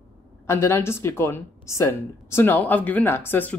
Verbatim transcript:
and then I'll just click on send. So now I've given access to